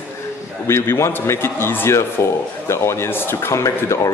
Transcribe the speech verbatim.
We, we want to make it easier for the audience to come back to the original